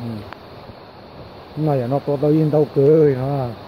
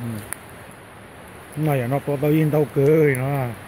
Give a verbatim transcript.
này nó to to in tao cười nó